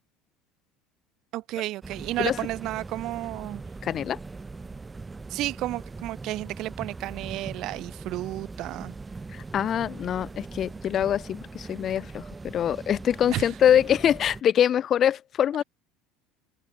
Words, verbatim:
Okey, okey, ¿y no le Pero sí. pones nada como? ¿Canela? Sí, como que como que hay gente que le pone canela y fruta. Ah, no, es que yo lo hago así porque soy media floja, pero estoy consciente de que de que hay mejores formas